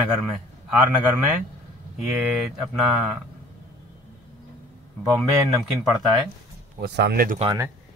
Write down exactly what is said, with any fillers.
नगर में, आर नगर में ये अपना बॉम्बे नमकीन पड़ता है, वो सामने दुकान है।